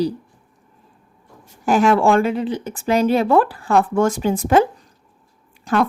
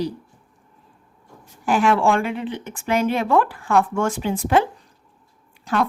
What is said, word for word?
I have already explained you about Hofbauer's principle. Half